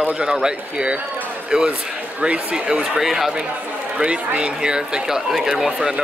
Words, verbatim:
Travel journal right here. It was great. See, it was great having, great being here. Thank, thank everyone for the